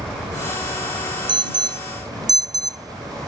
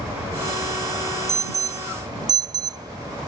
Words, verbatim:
(no speech)